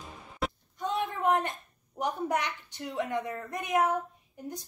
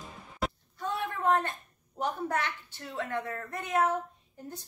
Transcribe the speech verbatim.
Hello everyone, welcome back to another video. In this